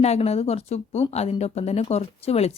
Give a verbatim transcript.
ഉണ്ടാക്കുന്നത് കുറച്ച് ഉപ്പും അതിൻ്റെ ഒപ്പം തന്നെ കുറച്ച് വെളിച്ചെണ്ണ